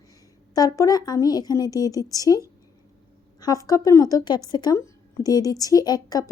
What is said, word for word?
তারপরে আমি এখানে দিয়ে দিচ্ছি হাফ কাপের মতো ক্যাপসিকাম, দিয়ে দিচ্ছি এক কাপ